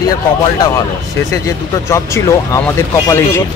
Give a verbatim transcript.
দিয়ে কপালটা ভালো, শেষে যে দুটো চপ ছিল আমাদের কপালেই ছিল।